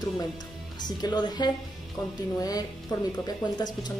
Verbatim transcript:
instrumento. Así que lo dejé, continué por mi propia cuenta escuchando